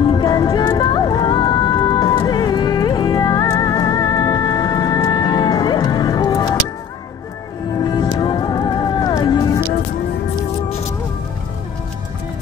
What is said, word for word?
感觉到我的爱，我对你说一个不。